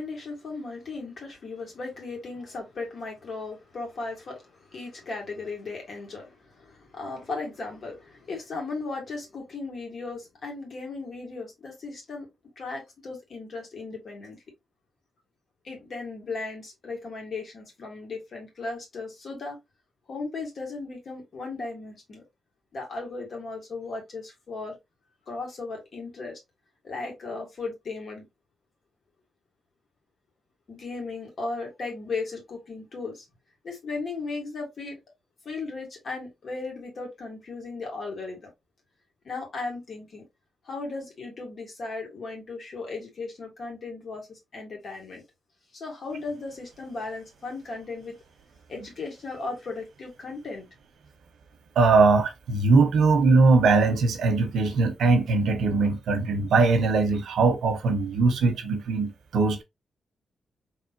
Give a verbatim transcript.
Recommendation for multi-interest viewers by creating separate micro profiles for each category they enjoy. Uh, for example, if someone watches cooking videos and gaming videos, the system tracks those interests independently. It then blends recommendations from different clusters so the homepage doesn't become one dimensional. The algorithm also watches for crossover interest like uh, food themed gaming or tech based cooking tools. This blending makes the feed feel rich and varied without confusing the algorithm. Now I am thinking, how does YouTube decide when to show educational content versus entertainment? So, how does the system balance fun content with educational or productive content? uh, YouTube, you know, balances educational and entertainment content by analyzing how often you switch between those